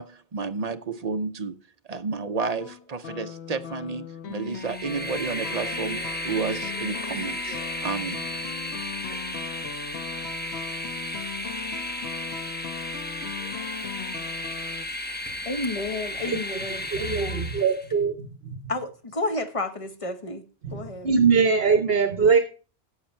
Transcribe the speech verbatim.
my microphone to uh, my wife, Prophetess Stephanie, Melissa, anybody on the platform who has any comments. Amen. Amen. Amen. Amen. I, go ahead, Prophetess Stephanie. Go ahead. Amen. Amen. Bless,